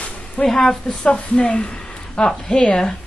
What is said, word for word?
we have the softening up here.